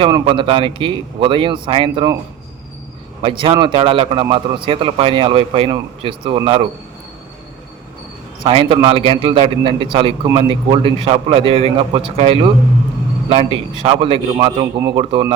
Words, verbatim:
పొందడానికి ఉదయం సాయంత్రం మధ్యాహ్నం తేడా లేకుండా మాత్రం శీతల పానీయాల వైపు పైన చేస్తూ ఉన్నారు. సాయంత్రం నాలుగు గంటలు దాటిందంటే చాలా ఎక్కువ మంది కూల్ డ్రింక్ షాపులు, అదేవిధంగా పుచ్చకాయలు లాంటి షాపుల దగ్గర మాత్రం గుమ్మ కొడుతూ ఉన్నారు.